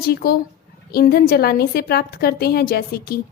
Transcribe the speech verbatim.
जी को ईंधन जलाने से प्राप्त करते हैं, जैसे कि